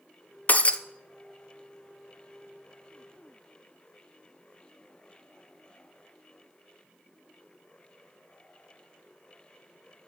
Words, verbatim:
(no speech)